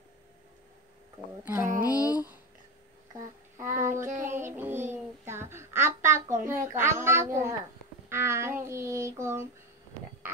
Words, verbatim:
아니. 아빠 곰, 엄마 곰, 아기 곰.